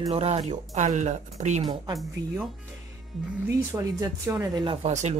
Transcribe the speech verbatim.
l'orario al primo avvio, visualizzazione della fase